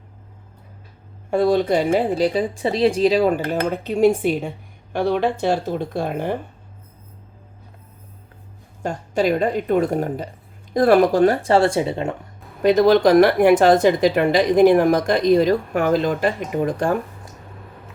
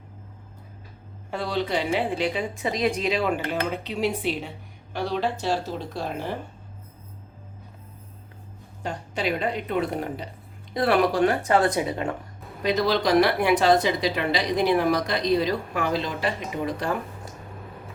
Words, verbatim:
അതുപോലെ തന്നെ ഇതിലേക്ക് ചെറിയ ജീരകം ഉണ്ടല്ലോ, നമ്മുടെ ക്യുമിൻ സീഡ്, അതുകൂടെ ചേർത്ത് കൊടുക്കുകയാണ്. ഇത്രയൂടെ ഇട്ട് കൊടുക്കുന്നുണ്ട്. ഇത് നമുക്കൊന്ന് ചതച്ചെടുക്കണം. അപ്പോൾ ഇതുപോലൊന്ന് ഞാൻ ചതച്ചെടുത്തിട്ടുണ്ട്. ഇതിനി നമുക്ക് ഈ ഒരു മാവിലോട്ട് ഇട്ട് കൊടുക്കാം.